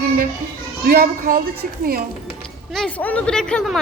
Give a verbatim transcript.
Rüya bu kaldı çıkmıyor. Neyse onu bırakalım